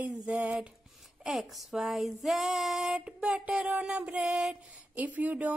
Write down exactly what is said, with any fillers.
Z. X Y Z, butter on a bread. If you don't